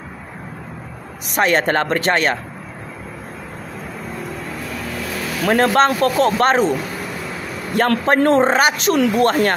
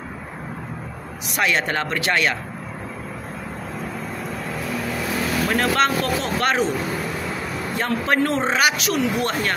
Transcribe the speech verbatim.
Saya telah berjaya menebang pokok baru yang penuh racun buahnya.